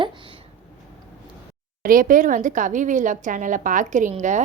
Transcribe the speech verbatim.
நிறைய பேர் வந்து கவி வீலாக் சேனலை பார்க்குறீங்க.